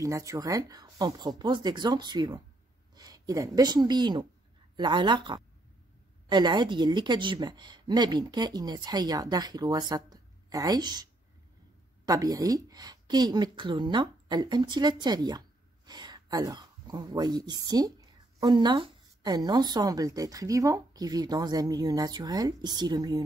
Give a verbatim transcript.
naturel, on propose d'exemples suivants. إذا باش نبينوا العلاقة العادية اللي كتجمع ما بين كائنات حية داخل وسط عيش طبيعي كيمثلوا لنا الأمثلة التالية. Alors, comme vous voyez ici, on a un ensemble d'êtres vivants qui vivent dans un milieu naturel. Ici, le milieu